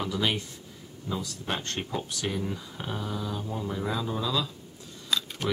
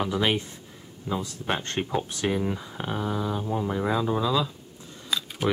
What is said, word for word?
underneath, and obviously the battery pops in uh, one way round or another.